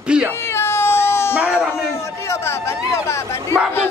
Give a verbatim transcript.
Pia. Dio! Dio Baba, Dio Baba, Dio Baba.